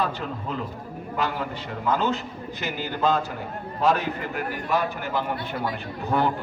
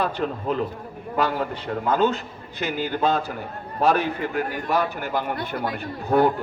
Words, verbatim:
নির্বাচন হলো বাংলাদেশের মানুষ সেই নির্বাচনে বারোই ফেব্রুয়ারি নির্বাচনে বাংলাদেশের মানুষ ভোট